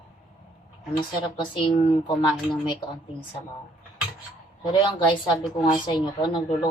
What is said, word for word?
Masarap kasing kumain ng may kaunting sabaw. Pero yung guys, sabi ko nga sa inyo, kung nagluluto